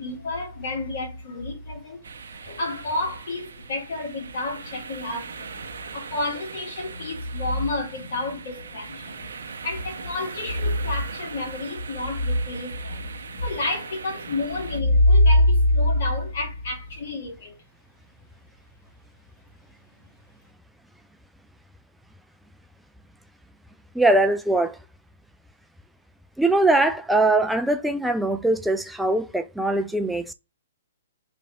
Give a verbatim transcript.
deeper when we are truly present. A walk feels better without checking our phone. A conversation feels warmer without distraction. And technology should capture memories, not replace them. So life becomes more meaningful when we slow down and actually live it. Yeah, that is what. You know that uh, another thing I've noticed is how technology makes